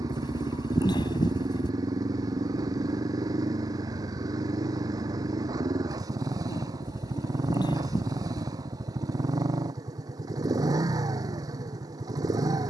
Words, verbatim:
(no speech)